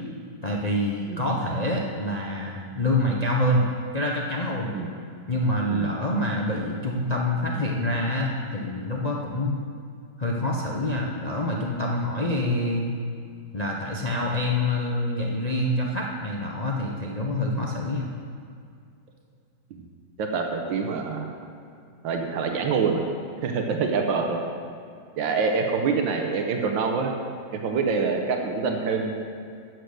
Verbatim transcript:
tại vì có thể là lương mày cao hơn, cái đó chắc chắn rồi, nhưng mà lỡ mà bị trung tâm phát hiện ra thì lúc đó cũng hơi khó xử nha. Lỡ mà trung tâm hỏi là tại sao em dạy riêng cho khách này nọ thì thì cũng hơi khó xử nha. Chắc là phải kiếm mà là, là giả ngu rồi giả vờ rồi. Dạ em, em không biết cái này, em em còn nâu á, em không biết đây là cách của danh Hưng.